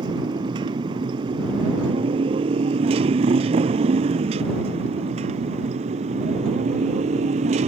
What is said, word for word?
(no speech)